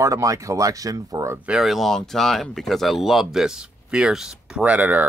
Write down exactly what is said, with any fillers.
part of my collection for a very long time because I love this fierce predator.